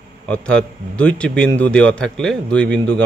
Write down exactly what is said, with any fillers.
অর্থাৎ দুইটি বিন্দু দেওয়া থাকলে দুই বিন্দু